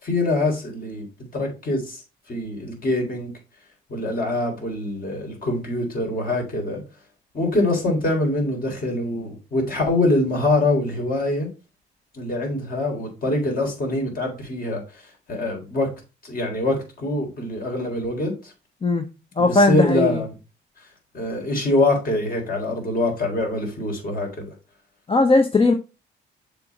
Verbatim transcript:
في ناس اللي بتركز في الجيمينج والألعاب والكمبيوتر وهكذا، ممكن أصلا تعمل منه دخل و... وتحول المهارة والهواية اللي عندها والطريقة اللي أصلا هي بتعبي فيها آه، وقت، يعني وقتكو اللي أغلب الوقت امم اه فاهم، ده بصير ل حقيقي. آه، إشي واقعي هيك على أرض الواقع، بيعمل فلوس وهكذا. اه زي ستريم.